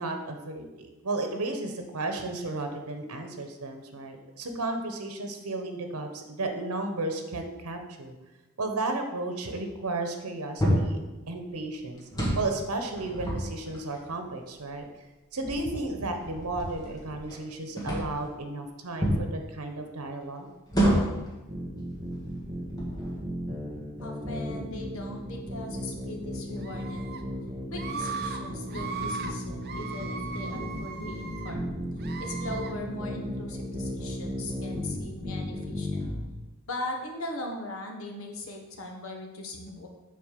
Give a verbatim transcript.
Not authority. Well, it raises the questions rather than answers them, right? So conversations fill in the gaps that numbers can't capture. Well, that approach requires curiosity and patience. Well, especially when decisions are complex, right? So do you think that the modern organizations allow enough time for that kind of dialogue? Often they don't because speed is rewarded. Quick decisions look decisive even if they are poorly informed. Slower, more inclusive decisions can seem inefficient. But in the long run, they may save time by reducing